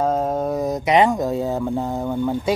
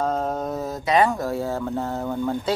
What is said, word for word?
cán rồi mình mình mình tiếp